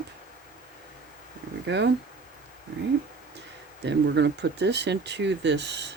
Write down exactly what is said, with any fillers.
There we go. All right. Then we're going to put this into this